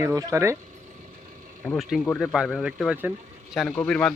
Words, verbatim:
রোস্টারে roasting করতে পারবেন। দেখতে পাচ্ছেন চান কপির মাধ্যমে